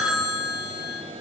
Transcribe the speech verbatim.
(no speech)